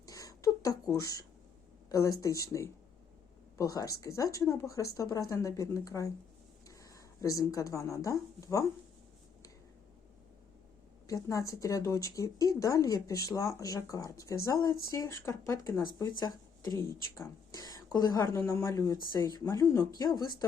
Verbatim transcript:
Тут також еластичний болгарський зачин або хрестообразний набірний край. Резинка два на два, п'ятнадцять рядочків. І далі я пішла жакард. В'язала ці шкарпетки на спицях трієчка. Коли гарно намалюю цей малюнок, я виставлю